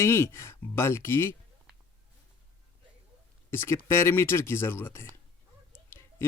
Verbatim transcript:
नहीं बल्कि इसके पैरामीटर की ज़रूरत है।